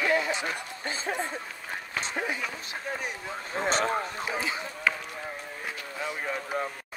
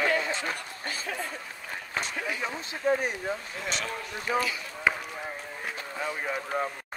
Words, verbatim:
Now we gotta drop